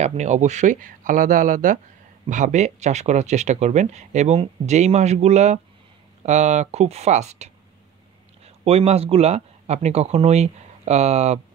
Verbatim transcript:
আপনি অবশ্যই আলাদা আলাদা ভাবে চাষ করার চেষ্টা করবেন এবং যেই মাছগুলা খুব ফাস্ট ওই মাছগুলা আপনি কখনোই